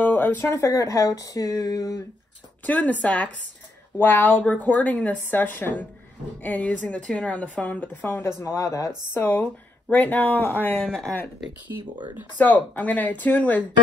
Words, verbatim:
So I was trying to figure out how to tune the sax while recording this session and using the tuner on the phone, but the phone doesn't allow that. So right now I am at the keyboard. So I'm gonna tune with